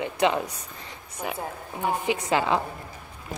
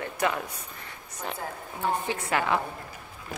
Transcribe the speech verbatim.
It does. So I'm going to fix that up.